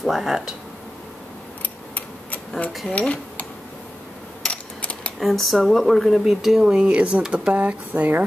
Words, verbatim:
flat. Okay. And so what we're going to be doing is at the back there.